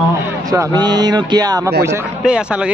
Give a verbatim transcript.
So, আমি no কিয়া আমাৰ পইচা দেই আছা লাগে